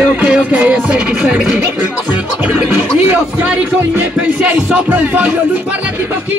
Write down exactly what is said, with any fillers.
Ok, ok, e senti, senti. Io scarico i miei pensieri sopra il foglio, lui parla di pochino.